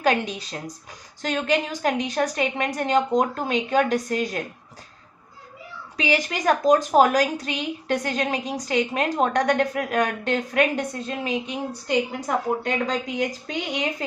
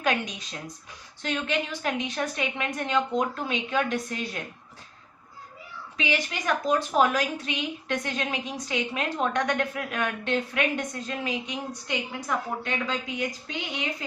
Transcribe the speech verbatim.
conditions. So you can use conditional statements in your code to make your decision. P H P supports following three decision making statements. What are the different uh, different decision making statements supported by P H P? If